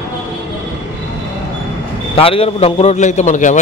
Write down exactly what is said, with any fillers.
తాడిగడప డొంక రోడ్లో అయితే మనకి